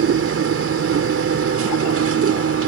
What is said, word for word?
(no speech)